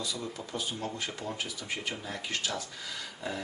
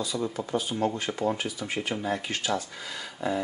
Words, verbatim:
Osoby po prostu mogły się połączyć z tą siecią na jakiś czas.